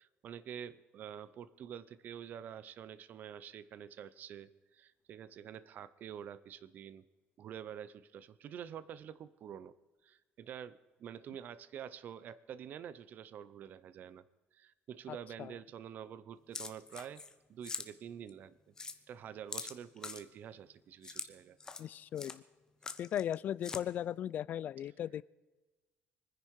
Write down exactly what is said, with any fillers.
অনেকে আ পর্তুগাল থেকেও যারা আসে অনেক সময় আসে এখানে চার্চে। ঠিক আছে? এখানে থাকে ওরা কিছুদিন। ঘুরে বেড়ায় চুঁচুড়া শহর। চুঁচুড়া শহরটা আসলে খুব পুরনো। এটার মানে তুমি আজকে আছো একটা দিনে না চুঁচুড়া শহর ঘুরে দেখা যায় না। চুঁচুড়া, আচ্ছা। ব্যান্ডেল, চন্দননগর ঘুরতে তোমার প্রায় দুই থেকে তিন দিন লাগবে। এটা হাজার বছরের পুরনো ইতিহাস আছে কিছু কিছু জায়গায়। নিশ্চয়ই। সেটাই আসলে যে কয়টা জায়গা তুমি দেখাইলা এইটা দেখ